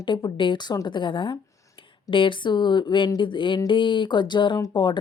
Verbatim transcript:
అంటే ఇప్పుడు డేట్స్ ఉంటుంది కదా, డేట్స్ ఎండి ఎండి ఖర్జూరం పౌడర్